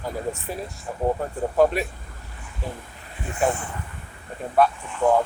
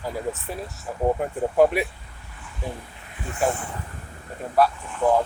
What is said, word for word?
and it was finished and open to the public in two thousand. But then back to Bars